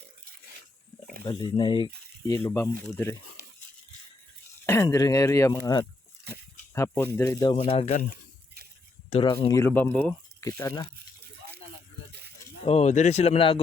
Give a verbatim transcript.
bali na yellow bamboo dire. Dire nga area mga hapon dire daw managan. Turang yellow bamboo kita na. Oh, dire sila manago.